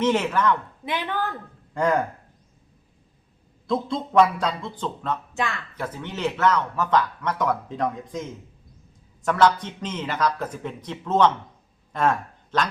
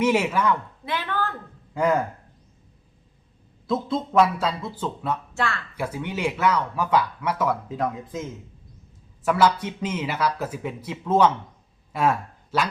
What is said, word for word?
มีเลขเล่าแน่นอนเออทุกๆวันจันทร์พุธศุกร์เนาะจ้ะก็สิมีเลขเล่ามาฝากมาตอนพี่น้อง เอฟ ซี สำหรับคลิปนี้นะครับก็สิเป็นคลิปร่วมอ่า